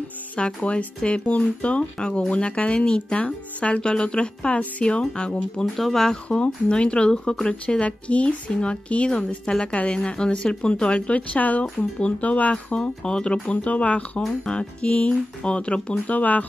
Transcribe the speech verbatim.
saco este punto, hago una cadenita, salto al otro espacio, hago un punto bajo, no introduzco crochet aquí, sino aquí donde está la cadena, donde es el punto alto echado, un punto bajo, otro punto bajo, aquí, otro punto bajo,